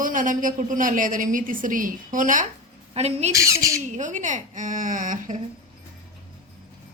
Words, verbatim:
हो ना, अनामिका कुठून आले आहेत आणि मी तिसरी, हो ना, आणि मी तिसरी, हो की नाही.